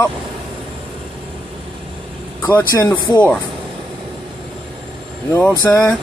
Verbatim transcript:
Clutch in the fourth. You know what I'm saying?